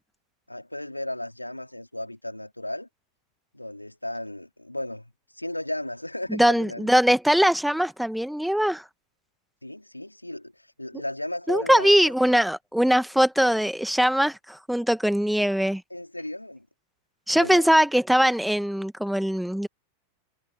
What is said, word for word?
Ah, puedes ver a las llamas en su hábitat natural, donde están, bueno, siendo llamas. ¿Dónde, ¿Dónde están las llamas también nieva? Sí, sí, sí. Las llamas en la Nunca vi costa. una, una foto de llamas junto con nieve. ¿En serio? Yo pensaba que estaban en como en